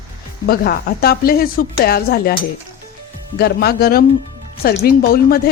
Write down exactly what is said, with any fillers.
बघा आता आपले हे सूप तयार झाले आहे. गरमागरम सर्विंग बाउलमध्ये